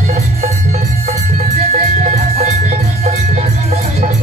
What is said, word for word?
(no speech)